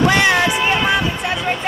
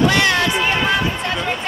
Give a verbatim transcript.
Where? See your mom, it says right there.